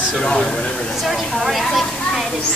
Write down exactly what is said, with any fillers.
So whatever. It's already hard. It's like your head is